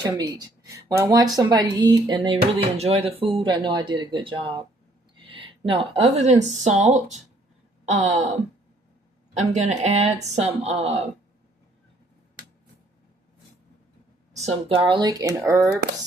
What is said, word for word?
to meat. When I watch somebody eat and they really enjoy the food, I know I did a good job. Now, other than salt, um, I'm going to add some uh, some garlic and herbs.